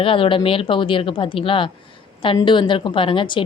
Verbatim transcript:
அதோட மேல் பகுதி இருக்குது பார்த்தீங்களா, தண்டு வந்திருக்கும் பாருங்கள். செடி